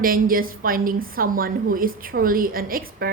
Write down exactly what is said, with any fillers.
than just finding someone who is truly an expert.